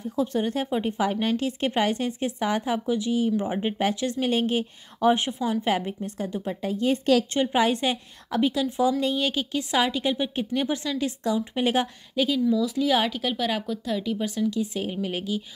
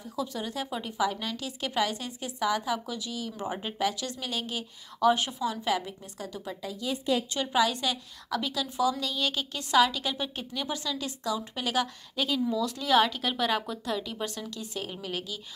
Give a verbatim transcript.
खूबसूरत है। Forty five ninety इसके प्राइस हैं। इसके साथ आपको जी एम्ब्रॉयडर्ड पैचेस मिलेंगे और शिफॉन फैब्रिक में इसका दुपट्टा। ये इसके एक्चुअल प्राइस है। अभी कंफर्म नहीं है कि किस आर्टिकल पर कितने परसेंट डिस्काउंट मिलेगा, लेकिन मोस्टली आर्टिकल पर आपको थर्टी परसेंट की सेल मिलेगी।